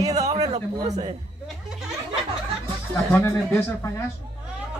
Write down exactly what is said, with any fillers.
Y doble lo puse. ¿La pone nerviosa el payaso?